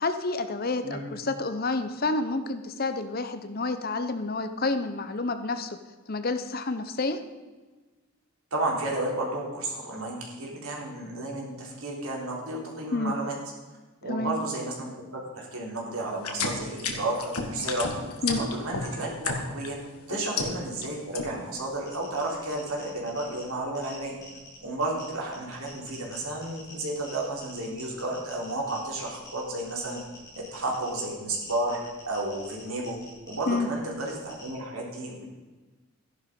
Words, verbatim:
هل في أدوات أو إمم. كورسات أونلاين فعلًا ممكن تساعد الواحد إن هو يتعلم إن هو يقيّم المعلومة بنفسه في مجال الصحة النفسية؟ طبعًا في أدوات برضه وكورسات أونلاين كتير بتعمل زي من التفكير كده النقدي وتقييم إمم، المعلومات، تمام، وبرضه زي مثلًا كورسات التفكير النقدي على منصات زي إدراك أو كورسيرا، إمم، أو كمان فيديوهات تدريبية بتشرح دايمًا إزاي تراجع المصادر أو تعرفي كده الفرق بين الرأي والمعلومة العلمية، وبرضه بتبقى ح من حاجات مفيدة مثلًا زي تطبيقات مثلًا زي نيوزجارد أو مواقع بتشرح خطوات زي مثلًا التحقق زي مسبار أو فيدنيبو، وبرضه إمم. كمان تقدري تستخدمي الحاجات دي